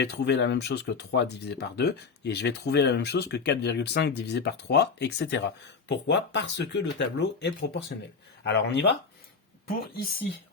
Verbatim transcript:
Je vais trouver la même chose que trois divisé par deux, et je vais trouver la même chose que quatre virgule cinq divisé par trois, et cetera. Pourquoi? Parce que le tableau est proportionnel. Alors on y va. Pour ici,